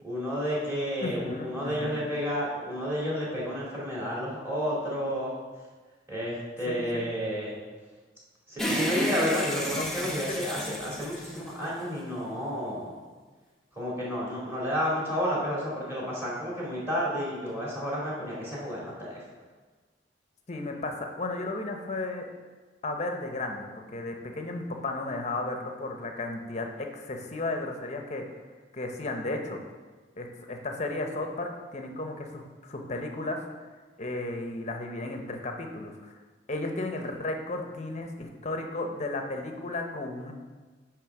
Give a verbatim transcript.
Uno de que uno de ellos le pega, uno de ellos le pega una enfermedad a los otros. Sí, Este, sí, sí lo llegué a ver, yo recuerdo que lo vi hace, hace muchísimos años y no, como que no, no, no le daba mucha bola, pero eso porque lo pasaban como que muy tarde y yo a esas horas me ponía que se jugaba en los teléfonos. sí, me pasa. Bueno, yo lo vine fue a ver de grande, porque de pequeño mi papá no me dejaba verlo por la cantidad excesiva de groserías que, que decían. De hecho, es- esta serie de South Park tienen como que sus, sus películas eh, y las dividen en tres capítulos. Ellos tienen el récord Guinness histórico de la película con